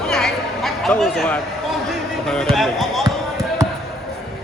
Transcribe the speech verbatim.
周总啊，我朋友圈里。